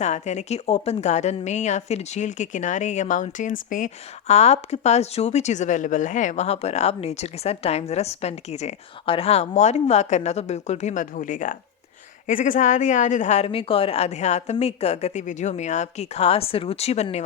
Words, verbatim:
साथ, यानी कि ओपन गार्डन में या फिर झील के किनारे या माउंटेन्स पे आपके पास जो भी चीज़ अवेलेबल है वहाँ पर आप नेचर के साथ टाइम ज़रा स्पेंड कीजिए। और हाँ, मॉर्निंग वॉक करना तो बिल्कुल भी मत भूलिएगा। इसी के साथ ही आज धार्मिक और आध्यात्मिक गतिविधियों में आपकी खास रुचि बनने